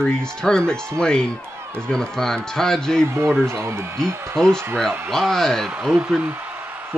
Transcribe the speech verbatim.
Turner McSwain is going to find Ty J Borders on the deep post route, wide open